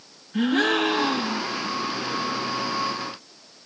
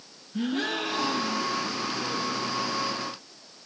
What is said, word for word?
(no speech)